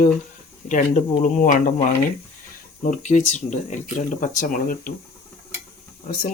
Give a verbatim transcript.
രണ്ട് പൂളും മൂവാണ്ടം വാങ്ങി നുറുക്കി വെച്ചിട്ടുണ്ട്. എനിക്ക് രണ്ട് പച്ചമുളക് ഇട്ടു.